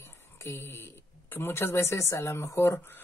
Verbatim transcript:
que, que muchas veces a lo mejor